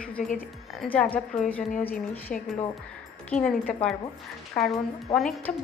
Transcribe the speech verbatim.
সুযোগে যা যা প্রয়োজনীয় জিনিস সেগুলো কিনে নিতে পারবো, কারণ অনেকটা